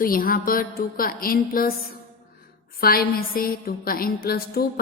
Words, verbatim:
तो यहाँ पर टू का एन प्लस फाइव में से टू का एन प्लस टू